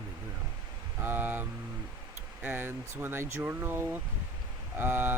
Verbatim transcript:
Um, and when I journal, uh,